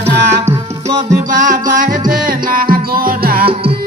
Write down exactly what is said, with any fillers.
যদি বাবাই দে না গোরা